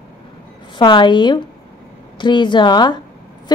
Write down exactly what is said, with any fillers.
five three जा